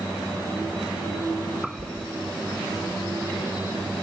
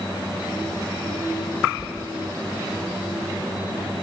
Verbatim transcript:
(no speech)